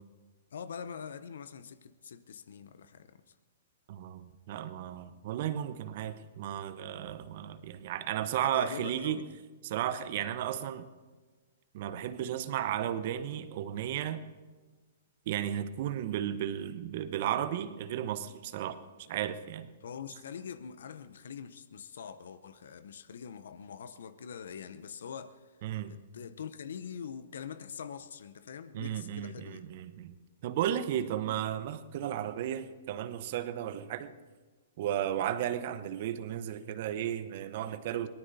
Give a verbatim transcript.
اه بقى لما قديمة مثلا سكة ست سنين ولا حاجة مثلا. آه لا ما والله ممكن عادي ما, ما يعني انا بصراحه هتعجبك خليجي. قوي. بصراحه خ- يعني انا اصلا ما بحبش اسمع على وداني اغنيه يعني هتكون بال بال بالعربي غير مصري بصراحه مش عارف يعني. هو مش خليجي، عارف الخليجي مش مش صعب، هو الخ... مش خليجي مع- معاصلة كده يعني، بس هو امم تون خليجي وكلمات تحسها مصري، انت فاهم، امم ميكس كده حلو يعني. امم طب بقول لك ايه، طب ما ناخد كده العربيه كمان نص ساعه كده ولا حاجه و- وعدي عليك عند البيت وننزل كده ايه ن- نقعد نكروت